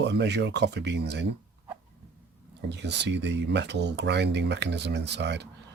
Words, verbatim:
put a measure of coffee beans in, and you can see the metal grinding mechanism inside.